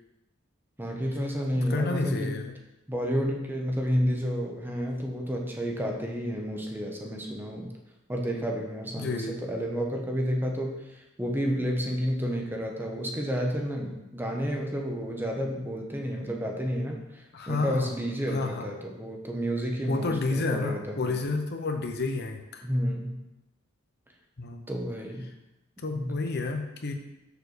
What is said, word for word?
बाकी तो ऐसा नहीं है, करना भी मतलब चाहिए। बॉलीवुड के मतलब हिंदी जो हैं तो वो तो अच्छा ही गाते ही हैं मोस्टली, ऐसा मैं सुना हूँ और देखा भी हूँ यार जी सामने जी। से। तो एलन वॉकर का भी देखा तो वो भी लिप सिंगिंग तो नहीं कर रहा था, उसके ज़्यादातर ना गाने मतलब वो ज़्यादा बोलते नहीं है, मतलब गाते नहीं है ना, उनका बस हाँ डीजे हाँ रहता है, तो हाँ। वो तो म्यूज़िक ही वो तो मोस्टली डीजे है फॉलो ना, रहता है। ओरिजिनल तो वो डीजे ही है एक। हम्म। हाँ। तो वही। तो वही है कि